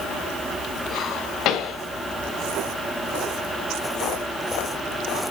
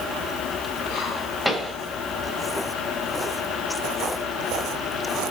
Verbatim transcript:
(no speech)